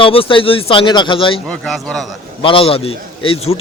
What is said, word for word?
অবস্থায় যদি চাঙে রাখা যায় বাড়া যাবে। এই ঝুটি